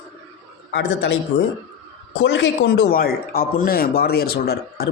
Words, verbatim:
அடுத்த தலைப்பு கொள்கை கொண்டு வாழ் அப்படின்னு பாரதியார் சொல்கிறார்.